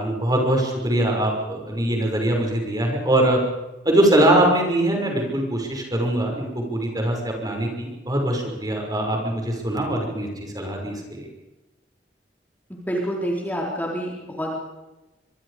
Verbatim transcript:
बहुत-बहुत शुक्रिया आपने ये नज़रिया मुझे दिया है और अ, जो सलाह आपने दी है मैं बिल्कुल कोशिश करूँगा इनको पूरी तरह से अपनाने की। बहुत-बहुत शुक्रिया अ, आपने मुझे सुना और इतनी अच्छी सलाह दी इसके लिए। बिल्कुल, देखिए आपका भी बहुत